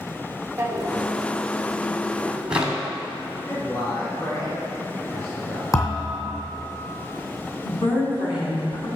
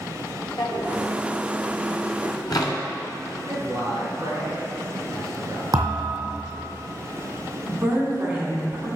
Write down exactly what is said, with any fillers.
Bird frame.